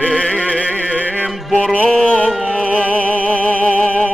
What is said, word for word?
μπορώ